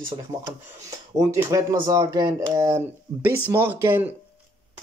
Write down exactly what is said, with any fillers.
soll ich machen. Und ich werde mal sagen, ähm, bis morgen.